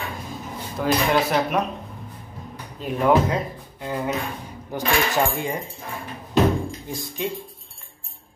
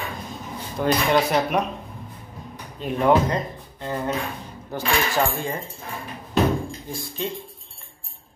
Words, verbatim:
तो इस तरह से अपना ये लॉक है एंड दोस्तों ये चाबी है इसकी